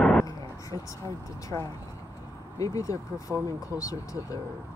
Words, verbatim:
Yeah, it's hard to track. Maybe they're performing closer to their